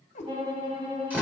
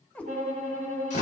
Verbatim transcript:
(no speech)